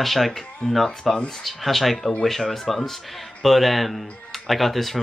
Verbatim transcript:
Hashtag not sponsored. Hashtag I wish I was sponsored. But um, I got this from